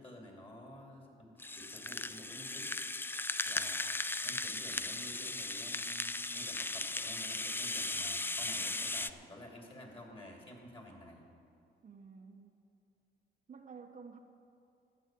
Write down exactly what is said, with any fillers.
Tơ này nó chỉ phục vụ cho một cái mục đích là em thấy điểm em như thế này em em gặp học tập của em em thấy công việc mà sau này em sẽ làm đó là em sẽ làm theo nghề chứ em không theo ngành này. Ừ. Mất bao nhiêu công